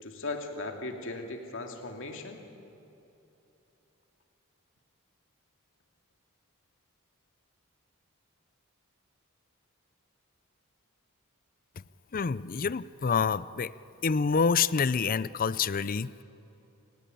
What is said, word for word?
to such rapid genetic transformation? Hmm, you know, uh, emotionally and culturally,